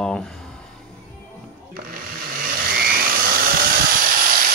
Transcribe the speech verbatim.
Oh.